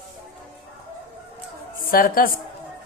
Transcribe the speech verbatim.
circus